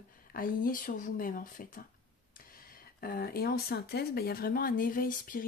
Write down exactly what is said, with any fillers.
aligné sur vous-même en fait. Hein. Euh, et en synthèse, bah, il y a vraiment un éveil spirituel